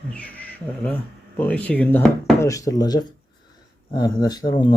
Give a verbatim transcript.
Şöyle. Bu iki gün daha karıştırılacak. Arkadaşlar onlar